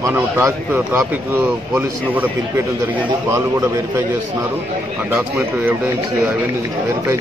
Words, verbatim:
మనం traffic traffic పోలీసులు కూడా పిలిపేయడం జరిగింది. వాళ్ళు కూడా వెరిఫై చేస్తున్నారు. ఆ డాక్యుమెంట్ ఎవిడెన్స్ అవన్నీ వెరిఫై